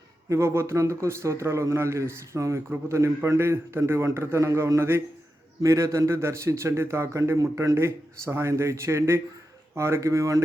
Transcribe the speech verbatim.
ఇవ్వబోతున్నందుకు స్తోత్రాలు వందనాలు చెల్లిస్తున్నాం. మీ కృపతో నింపండి తండ్రి. ఒంటరితనంగా ఉన్నది మీరే తండ్రి. దర్శించండి, తాకండి, ముట్టండి, సహాయం దయచేయండి, ఆరోగ్యం ఇవ్వండి.